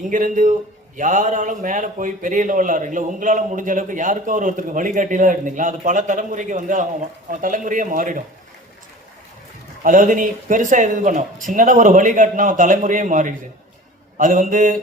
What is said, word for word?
இங்கிருந்து யாராலும் மேலே போய் பெரிய லெவலில் ஆடுறீங்களோ உங்களால் முடிஞ்ச அளவுக்கு யாருக்கோ ஒரு ஒருத்தருக்கு வழிகாட்டிலாம் இருந்தீங்களா அது பல தலைமுறைக்கு வந்து அவன் அவன் தலைமுறையே மாறிடும். அதாவது நீ பெருசாக எது பண்ணோம் சின்னதாக ஒரு வழிகாட்டினா அவன் தலைமுறையே மாறிடுது. அது வந்து